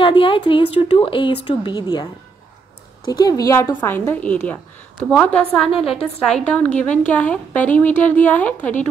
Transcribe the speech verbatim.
क्या दिया है, three is to to, A is to be दिया है, ठीक है। We are to find the area, तो बहुत आसान है। Let us write down given क्या है, पेरीमीटर दिया है थर्टी टू